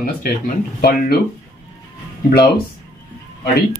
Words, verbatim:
statement pallu blouse body